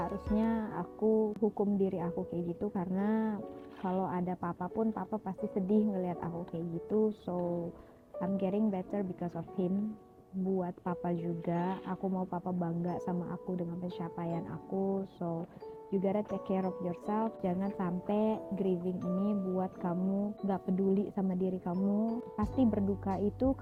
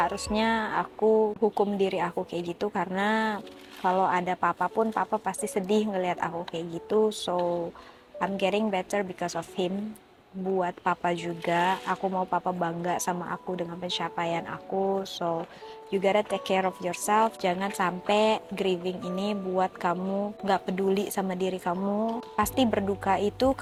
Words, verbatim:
Harusnya aku hukum diri aku kayak gitu, karena kalau ada papa pun papa pasti sedih ngelihat aku kayak gitu. So I'm getting better because of him. Buat papa juga, aku mau papa bangga sama aku dengan pencapaian aku. So you gotta take care of yourself. Jangan sampai grieving ini buat kamu gak peduli sama diri kamu. Pasti berduka itu